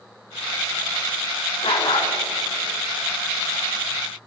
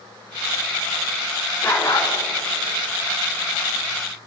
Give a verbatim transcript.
(no speech)